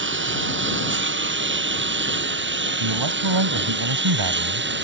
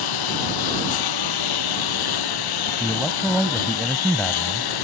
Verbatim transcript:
Luas banget, nggak di daerah Sumedang.